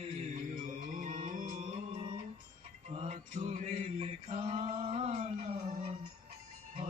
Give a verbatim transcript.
পাথরে লেখা